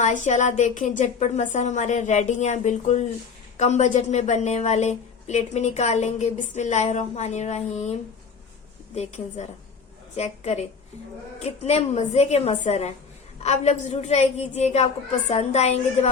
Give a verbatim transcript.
माशाल्लाह देखें झटपट मसाला हमारे रेडी हैं, बिल्कुल कम बजट में बनने वाले। प्लेट में निकाल लेंगे। बिस्मिल्लाहिर्रहमानिर्रहीम। देखें जरा, चेक करें कितने मजे के मसर हैं। आप लोग जरूर ट्राई कीजिएगा, आपको पसंद आएंगे। जब